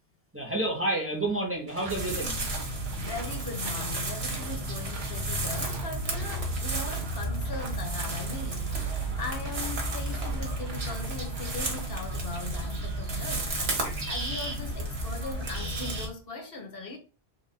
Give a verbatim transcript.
Yeah, hello, hi, uh, good morning. How's everything? Very good morning. Everything is going pretty well, but there are a lot of concerns I have. I mean, I am facing this difficulty in figuring it out about aspect of health. As you are just expert in answering those questions, right?